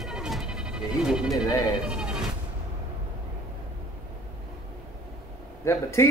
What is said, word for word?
Yeah, he whooping his ass. Is that Batista?